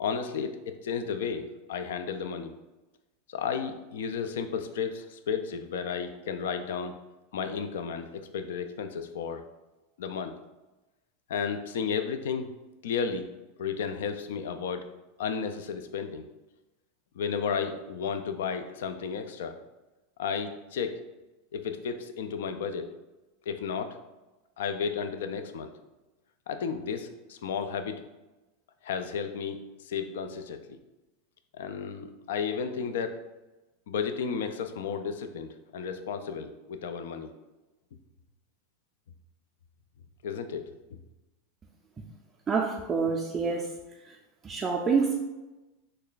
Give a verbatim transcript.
Honestly, it, it changed the way I handle the money. So I use a simple straight spreadsheet where I can write down my income and expected expenses for the month. And seeing everything clearly written helps me avoid unnecessary spending. Whenever I want to buy something extra, I check if it fits into my budget. If not, I wait until the next month. I think this small habit has helped me save consistently. And I even think that budgeting makes us more disciplined and responsible with our money, isn't it? Of course, yes. Shopping